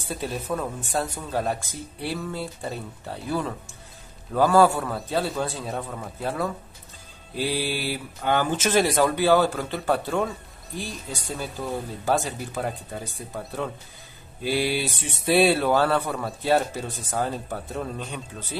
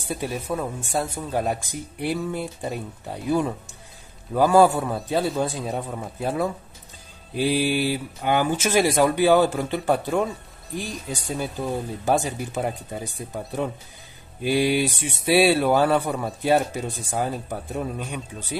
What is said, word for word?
Este teléfono, un Samsung Galaxy M treinta y uno. Lo vamos a formatear, les voy a enseñar a formatearlo. Eh, a muchos se les ha olvidado de pronto el patrón y este método les va a servir para quitar este patrón. Eh, si ustedes lo van a formatear pero se saben el patrón, un ejemplo, ¿sí?